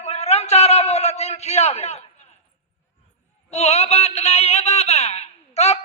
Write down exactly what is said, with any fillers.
गरम चारा बोलत इन खियावे। वो बात ना ये बाबा। तब